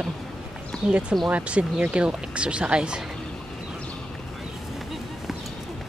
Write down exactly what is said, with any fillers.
You can get some laps in here, get a little exercise.